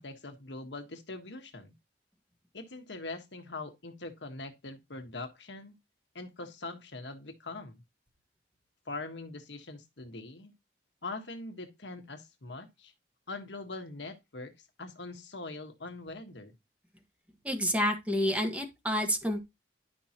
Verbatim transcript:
context of global distribution. It's interesting how interconnected production and consumption have become. Farming decisions today often depend as much on global networks as on soil on weather. Exactly, and it adds